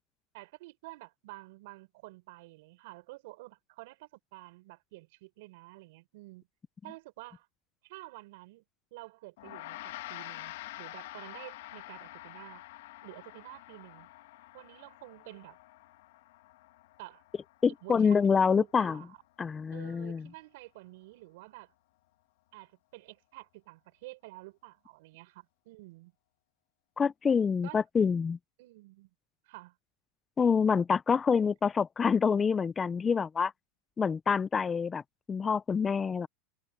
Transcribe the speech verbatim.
แต่ก็มีเพื่อนแบบบางบางคนไปอะไรเลยค่ะแล้วก็รู้สึกว่าเออแบบเขาได้ประสบการณ์แบบเปลี่ยนชีวิตเลยนะอะไรเงี้ยอืมถ้ารู้สึกว่าถ้าวันนั้นเราเกิดไปอยู่ในอีกปีหนึ่งหรือแบบตอนนั้นได้ในการอาร์เจนตินาหรืออาร์เจนตินาปีหนึ่งวันนี้เราคงเป็นแบบแบบอีกอีกเวอร์ชันคนหนึ่งแล้วหรือเปล่าอ่เออาที่มั่นใจกว่านี้หรือว่าแบบอาจจะเป็น expat อยู่ต่างประเทศไปแล้วหรือเปล่าอะไรเงี้ยค่ะอืมก็จริงก็ก็จริง อืมค่ะเออเหมือนตักก็เคยมีประสบการณ์ตรงนี้เหมือนกันที่แบบว่าเหมือนตามใจแบบคุณพ่อคุณแม่แบบ